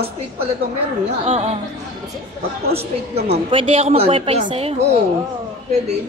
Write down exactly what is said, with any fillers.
Postpaid pala itong meron yan. Oo. Pag postpaid ka, ma'am. Pwede ako mag-wifi sa'yo. Oo. Pwede.